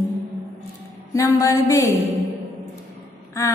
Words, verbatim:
number બે